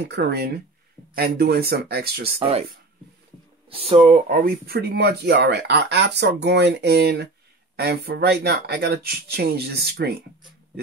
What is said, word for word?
anchoring and doing some extra stuff. All right. So are we pretty much, yeah, all right. Our apps are going in, and for right now, I got to ch change this screen.